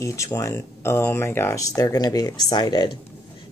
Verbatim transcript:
each one. Oh my gosh, they're going to be excited.